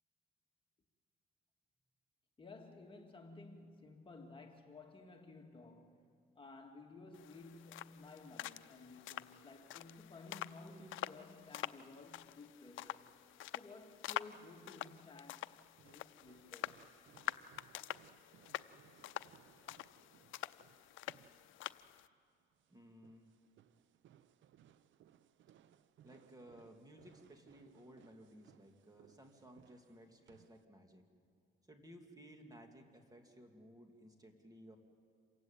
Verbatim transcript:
Yes, even something simple like watching a cute dog and videos read my mind and before. Like it's funny how this stress can evolve with pressure. So what feels good to instant is whispered. Mm, like uh, music, especially old melodies, like uh, some songs just made stress like magic. So, do you feel magic affects your mood instantly?